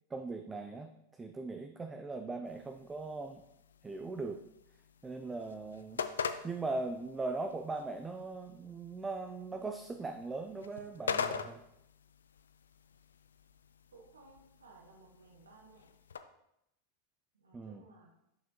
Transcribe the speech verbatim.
công việc này á, thì tôi nghĩ có thể là ba mẹ không có hiểu được, cho nên là nhưng mà lời nói của ba mẹ nó nó nó có sức nặng lớn đối với bà vợ không? Cũng không phải là một mình ba mẹ, nói chung là